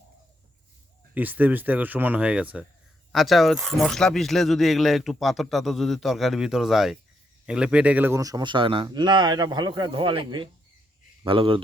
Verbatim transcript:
পিসতে পিসতে এক সমান হয়ে গেছে। আচ্ছা মশলা পিসলে যদি এগুলো একটু পাথর টাথর যদি তরকারির ভিতরে যায় এগুলো পেটে গেলে কোনো সমস্যা হয় না? না, এটা ভালো করে ধোয়া লাগবে, ভালো করে